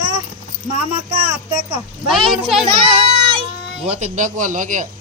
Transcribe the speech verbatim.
ಮಾಮಕ್ಕ ಅತ್ತಕ್ಕ by. Buhatin ba ko lagi?